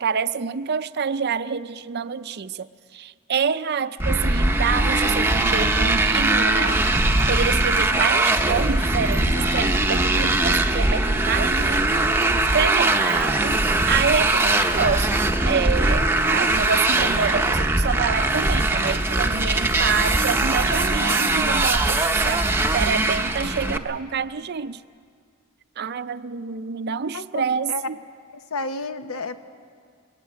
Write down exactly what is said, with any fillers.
Parece muito que é o estagiário redigindo a notícia. Erra, tipo assim, dá a notícia de um jeito ignorado. Poderia escrever de várias formas diferentes. Escreve daquele jeito, escreve mais. Escreve errado. Aí é que negócio. É. O negócio que incomoda a pessoa que só vai lá comenta, né? Tipo, ninguém para e já não dá pra mim. Chega pra um bocado de gente. Ai, vai me dar um estresse. É, isso aí é